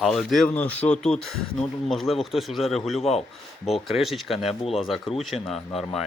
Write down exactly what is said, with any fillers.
Але дивно, що тут, ну, можливо, хтось вже регулював, бо кришечка не була закручена нормально.